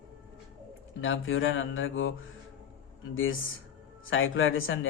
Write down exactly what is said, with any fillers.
Now furan undergo this cycloaddition